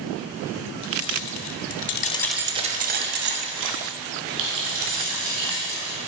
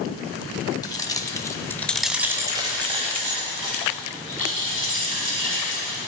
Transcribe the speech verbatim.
(no speech)